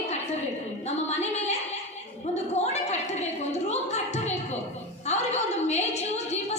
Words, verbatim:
ಕಟ್ಟಬೇಕು, ನಮ್ಮ ಮನೆ ಮೇಲೆ ಒಂದು ಗೋಡೆ ಕಟ್ಟಬೇಕು, ಒಂದು ರೂಮ್ ಕಟ್ಟಬೇಕು, ಅವರಿಗೆ ಒಂದು ಮೇಜು ದೀಪ